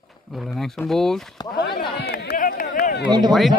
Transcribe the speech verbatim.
Next one, balls. White.